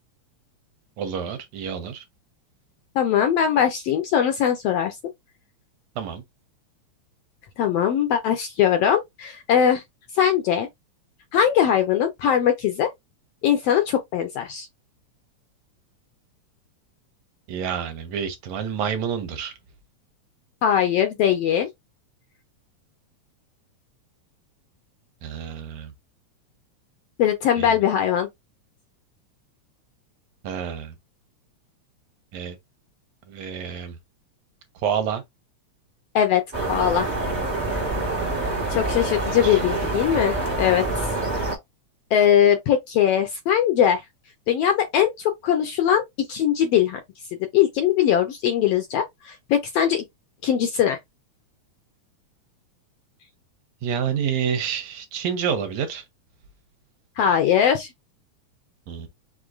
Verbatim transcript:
Olur, iyi olur. Tamam, ben başlayayım, sonra sen sorarsın. Tamam. Tamam, başlıyorum. Ee, Sence hangi hayvanın parmak izi insana çok benzer? Yani büyük ihtimal maymunundur. Hayır, değil. Ee, Böyle tembel bir yani, hayvan. ha, e, e, koala. Evet, koala. Çok şaşırtıcı bir bilgi değil mi? Evet. Ee, peki, sence dünyada en çok konuşulan ikinci dil hangisidir? İlkini biliyoruz, İngilizce. Peki sence ikincisi ne? Yani Çince olabilir. Hayır. Hı.